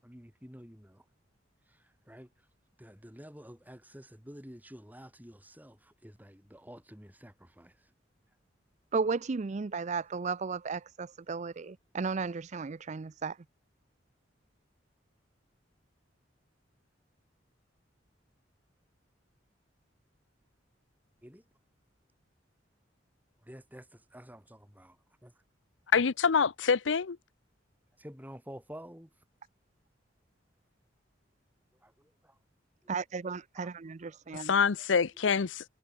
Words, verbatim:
I mean, if you know, you know, right? The, the level of accessibility that you allow to yourself is like the ultimate sacrifice. But what do you mean by that, the level of accessibility? I don't understand what you're trying to say. Get it? That's, that's, the, that's what I'm talking about. That's, Are you talking about tipping? Tipping on four folds? I, I don't I don't understand. Hassan said, can